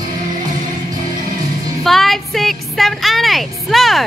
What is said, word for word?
Five, six, seven, and eight. Slow.